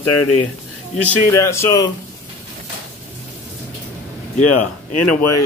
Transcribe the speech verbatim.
thirty. You see that? So, yeah. Anyway.